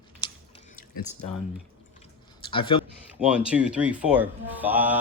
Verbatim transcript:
It's done. I feel one, two, three, four, five.